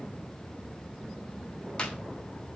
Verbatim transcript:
(no speech)